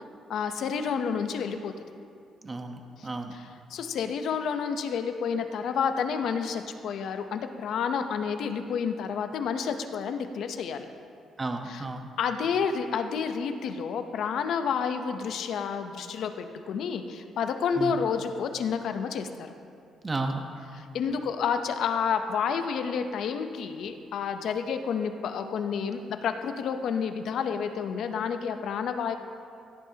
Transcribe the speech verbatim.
ఆ శరీరంలో నుంచి వెళ్ళిపోతది. అవును. అవును. సో, శరీరంలో నుంచి వెళ్ళిపోయిన తర్వాతనే మనిషి చచ్చిపోయారు. అంటే ప్రాణం అనేది ఎళ్ళిపోయిన తర్వాతే మనిషి చచ్చిపోయారని డిక్లేర్ చేయాలి. అవును. అవును. అదే రి అదే రీతిలో ప్రాణవాయువు దృష్ట్యా దృష్టిలో పెట్టుకొని పదకొండో హ్మ్. రోజుకో చిన్న కర్మ చేస్తారు. అవును. ఎందుకు ఆ చ ఆ వాయువు ఎళ్ళే టైంకి ఆహ్, జరిగే కొన్ని ప కొన్ని ప్రకృతిలో కొన్ని విధాలు ఏవైతే ఉన్నాయో దానికి ఆ ప్రాణవాయువు